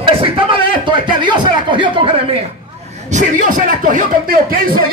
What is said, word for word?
El sistema de esto es que Dios se la cogió con Jeremías. Si Dios se la cogió contigo, ¿quién soy yo?